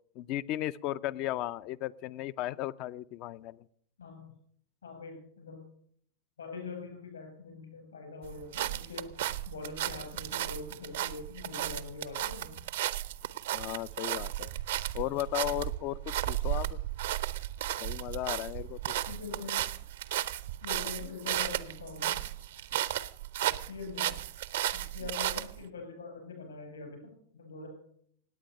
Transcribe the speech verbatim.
GT ने score कर लिया वहां, इधर चेन्नई फायदा उठा गई थी फाइनल में। हाँ हाँ भाई, मतलब बाकी जो अभी भी बैट्समैन के फायदा हो गया क्योंकि बॉलर के हाथ में। हाँ सही बात है। और बताओ, और और कुछ पूछो आप, सही मजा आ रहा है मेरे को तो।